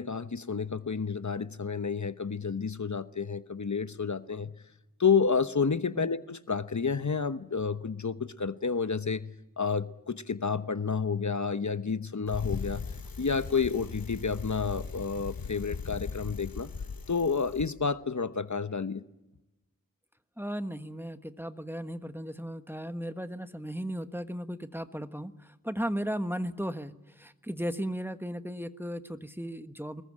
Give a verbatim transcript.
कहा कि सोने का कोई निर्धारित समय नहीं है, कभी जल्दी सो जाते हैं, कभी लेट सो जाते हैं। तो अ, सोने के पहले कुछ प्रक्रिया हैं आप अ, कुछ जो कुछ करते हो जैसे अ, कुछ किताब पढ़ना हो गया या गीत सुनना हो गया या कोई ओटीटी पे अपना अ, फ़ेवरेट कार्यक्रम देखना। तो अ, इस बात पे थोड़ा प्रकाश डालिए। अ, नहीं, मैं किताब वगैरह नहीं पढ़ता हूँ। जैसे मैंने बताया मेरे पास इतना समय ही नहीं होता कि मैं कोई किताब पढ़ पाऊँ। बट हाँ, मेरा मन तो है कि जैसे ही मेरा कहीं न कहीं एक छोटी-सी जॉब